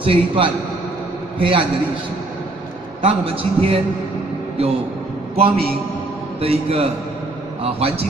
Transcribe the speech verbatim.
这一段黑暗的历史。当我们今天有光明的一个啊环境。